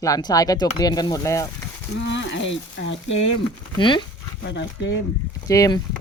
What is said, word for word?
หลานชายก็จบเรียนกันหมดแล้วไอ้เจมหืมไปไหนเจมเจม